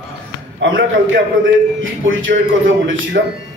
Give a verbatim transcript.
আমরা কালকে আপনাদের ই পরিচয়ের কথা বলেছিলাম।